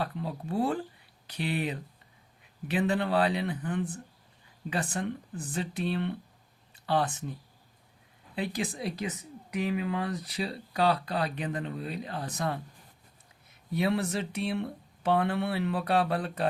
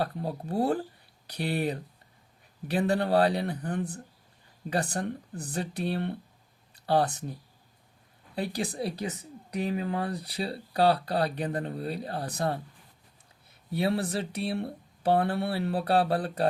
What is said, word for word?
अख मकबूल खेल गिंदन वालेन हंज गसन ज टीम आसनी अकिस अकिस टीम मंज छ काह काह गिंदन वल आसान यम ज टीम पानवन मुकाबल कर